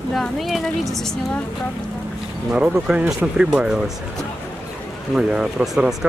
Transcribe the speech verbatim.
Да, ну я и на видео засняла, правда. Народу, конечно, прибавилось. Ну, я просто рассказываю.